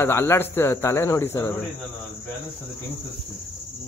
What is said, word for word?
ಅದು ಅಲ್ಲಾಡಿಸ್ತ ತಲೆ ನೋಡಿ ಸರ್ ಅದು.